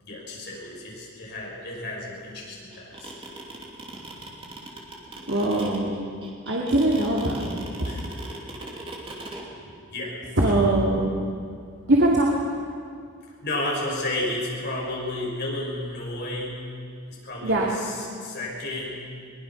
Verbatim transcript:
Yeah, to say the least, it's, it, had, it has an interesting past. Well, I didn't know that. Yeah. So, you can talk. No, I was going to say it's probably Illinois. It's probably yes.